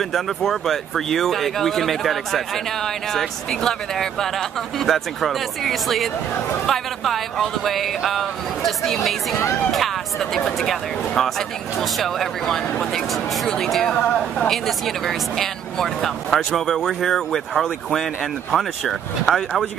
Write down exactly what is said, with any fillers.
been done before, but for you, it, we can make that exception. I know, I know. Six? Being clever there, but um, that's incredible. No, seriously, five out of five all the way. Um, just the amazing cast that they put together. Awesome. I think will show everyone what they truly do in this universe and more to come. All right, Shimovo, we're here with Harley Quinn and the Punisher. How, how would you